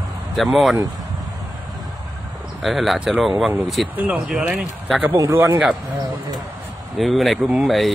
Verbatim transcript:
จะมอนอะไรล่ะจะลองวังหนูชิดซึ่งลองเจออะไรนี่จากกระปุกล้วนครับอยู่ในกลุ่มไอ